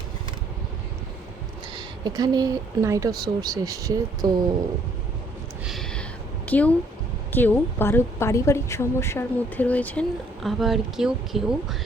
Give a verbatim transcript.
এখানে night of swords এসছে, তো কেউ কেউ পারিবারিক সমস্যার মধ্যে রয়েছেন, আবার কেউ কেউ